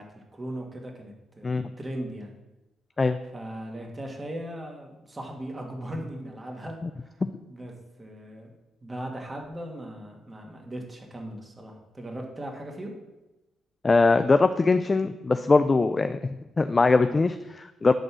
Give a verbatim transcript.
الكورونا وكده كانت امم ترند يعني. ايوه. فلعبتها شوية، صاحبي أجبرني إني ألعبها، بس آه، بعد حبة ما ما ما قدرتش أكمل الصراحة. أنت جربت تلعب حاجة فيهم؟ آه جربت جنشن بس برضو يعني ما عجبتنيش. جربت